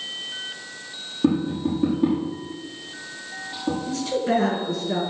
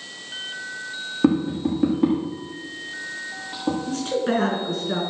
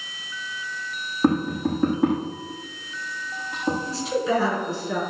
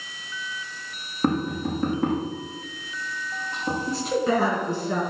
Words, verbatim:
It's too bad it was so